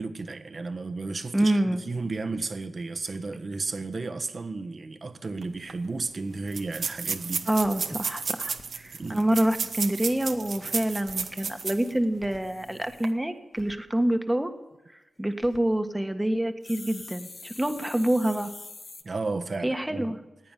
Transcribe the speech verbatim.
له كده يعني. انا ما ما شفتش حد امم فيهم بيعمل صياديه. الصيدا- الصياديه اصلا يعني اكتر اللي بيحبوه اسكندريه الحاجات دي. اه صح صح. انا مره رحت اسكندريه وفعلا كان اغلبيه ال- الاكل هناك اللي شفتهم بيطلبوا بيطلبوا صياديه كتير جدا، شكلهم بيحبوها بقى. اه هي فعلا. حلوه.